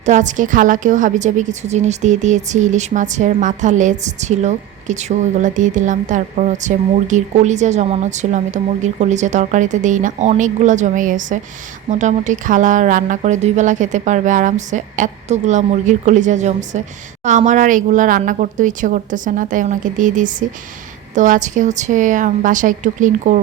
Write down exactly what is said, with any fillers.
তো আজকে খালাকেও হাবিজাবি কিছু জিনিস দিয়ে দিয়েছি। ইলিশ মাছের মাথা লেজ ছিল কিছু, ওইগুলো দিয়ে দিলাম। তারপর হচ্ছে মুরগির কলিজা জমানো ছিল, আমি তো মুরগির কলিজা তরকারিতে দেই না, অনেকগুলো জমে গেছে। মোটামুটি খালা রান্না করে দুই বেলা খেতে পারবে আরামসে, এতগুলা মুরগির কলিজা জমছে। তো আমার আর এগুলা রান্না করতেও ইচ্ছে করতেছে না, তাই ওনাকে দিয়ে দিয়েছি। তো আজকে হচ্ছে বাসা একটু ক্লিন করব।